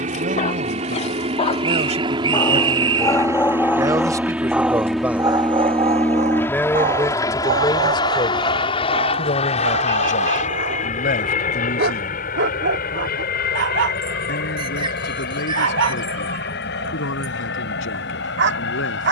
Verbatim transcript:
No, now she could hear every word. Now the speakers were gone by. Marian went to the ladies' clothing, put on her hat and jacket, and left the museum. Marian went to the ladies' clothing, put on her hat and jacket, and left